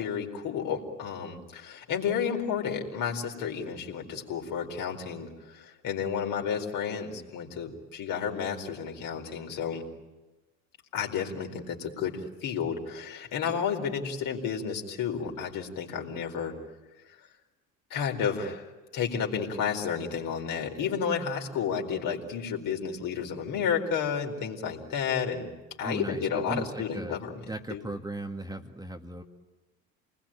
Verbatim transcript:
very cool, um, and very important. My sister, even she went to school for accounting, and then one of my best friends went to she got her master's in accounting, so I definitely think that's a good field, and I've always been interested in business too. I just think I've never kind of taken up any classes or anything on that. Even though in high school I did like Future Business Leaders of America and things like that, and I even Right. did a So lot of almost like student a, a government Decker too. program. They have they have the